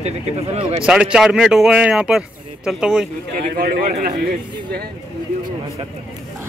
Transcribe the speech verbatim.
कितना समय हो गया? साढ़े चार मिनट हो गए हैं यहाँ पर चलता हुआ।